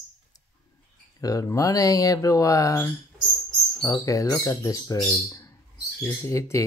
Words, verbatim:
Good morning, everyone. Okay, look at this bird. She's eating.